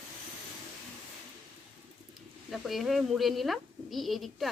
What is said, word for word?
দেখো এভাবে মুড়ে নিলাম, দিয়ে এই দিকটা